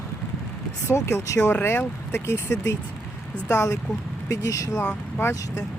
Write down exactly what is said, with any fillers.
сокіл чи орел такий сидить здалеку. Підійшла, бачите?